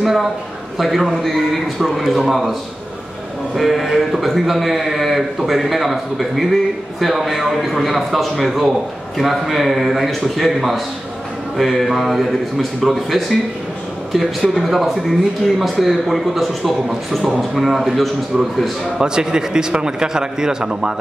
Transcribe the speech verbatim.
Σήμερα θα ακυρώνουμε τη νίκη της προηγούμενης εβδομάδας. Ε, το παιχνίδι ήταν, το περιμέναμε αυτό το παιχνίδι. Θέλαμε όλη τη χρονιά να φτάσουμε εδώ και να, έχουμε, να είναι στο χέρι μας ε, να διατηρηθούμε στην πρώτη θέση. Και πιστεύω ότι μετά από αυτή τη νίκη είμαστε πολύ κοντά στο στόχο μας, στο στόχο μας που είναι να τελειώσουμε στην πρώτη θέση. Πάντως έχετε χτίσει πραγματικά χαρακτήρα σαν ομάδα.